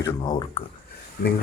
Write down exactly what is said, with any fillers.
യിരുന്നു അവർക്ക്. നിങ്ങൾ